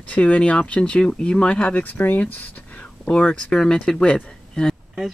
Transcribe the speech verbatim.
to any options you, you might have experienced or experimented with. And as